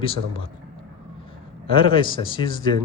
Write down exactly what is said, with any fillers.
бес адам болады. Әрқайсысы сегізден